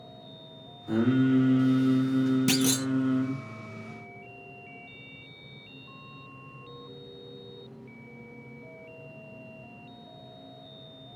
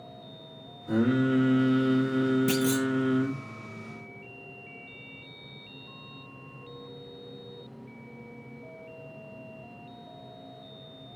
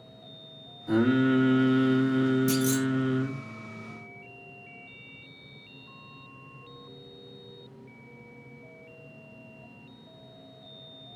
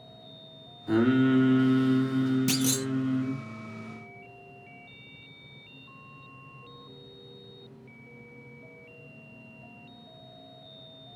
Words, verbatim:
Hmm.